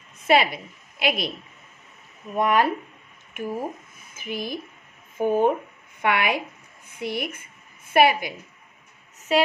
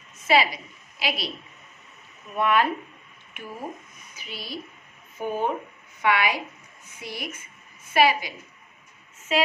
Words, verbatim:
seven. Again. one, two, three, four, five, six, seven.